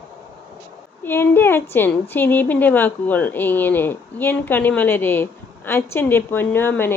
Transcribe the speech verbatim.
എൻ്റെ അച്ഛൻ ദിലീപിൻ്റെ വാക്കുകൾ ഇങ്ങനെ. എൻ കണിമലരെ, അച്ഛൻ്റെ പൊന്നോമനെ,